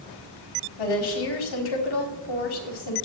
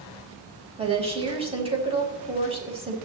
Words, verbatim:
By the sheer centripetal force of sympathy,